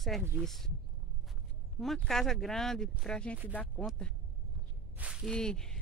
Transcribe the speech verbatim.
serviço. Uma casa grande pra gente dar conta. E